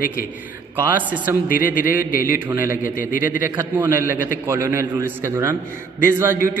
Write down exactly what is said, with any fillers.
देखिए caste system धीरे धीरे डिलीट होने लगे थे, धीरे धीरे खत्म होने लगे थे कॉलोनियल रूल्स के दौरान। This was due